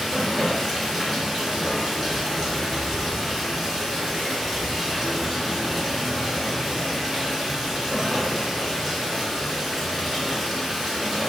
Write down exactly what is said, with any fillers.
(no speech)